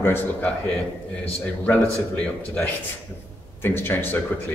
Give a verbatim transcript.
What I'm going to look at here is a relatively up-to-date, things change so quickly,